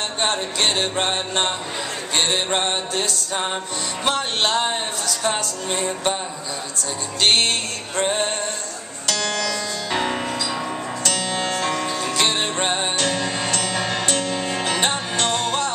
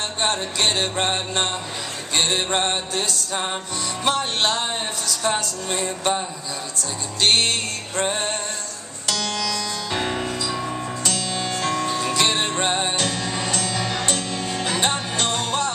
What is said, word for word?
I gotta get it right now, get it right this time. My life is passing me by, gotta take a deep breath and get it right.